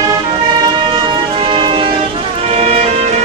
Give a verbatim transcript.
(no speech)